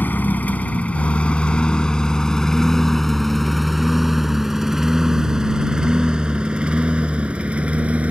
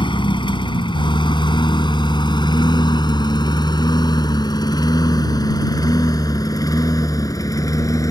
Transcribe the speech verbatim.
(no speech)